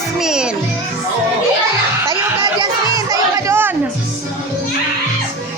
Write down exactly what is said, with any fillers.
Jasmine. Tayo ka, Jasmine. Tayo ka doon.